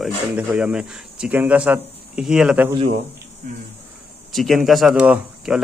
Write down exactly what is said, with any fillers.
एकदम देखो या में चिकन का साथ ही अलग है हुजूर चिकन का साथ वो क्या